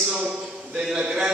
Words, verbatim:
del grande